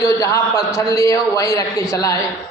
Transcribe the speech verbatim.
जो जहाँ पत्थर लिए हो वहीं रख के चलाए।